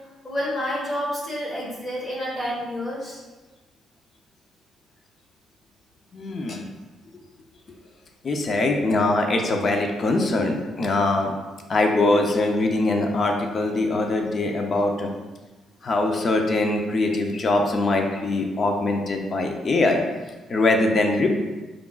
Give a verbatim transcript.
Will my job still exist in a ten years? You said uh, it's a valid concern. Uh, I was uh, reading an article the other day about uh, how certain creative jobs might be augmented by A I rather than replaced.